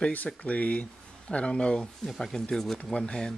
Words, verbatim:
basically, I don't know if I can do it with one hand.